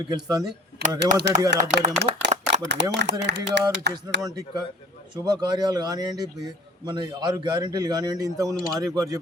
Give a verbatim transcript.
గెలుస్తుంది మన రేవంత్ రెడ్డి గారి ఆధ్వర్యంలో. మరి రేవంత్ రెడ్డి గారు చేసినటువంటి శుభ కార్యాలు కానివ్వండి, మన ఆరు గ్యారెంటీలు కానివ్వండి, ఇంతకుముందు మా ఆరిఫ్ గారు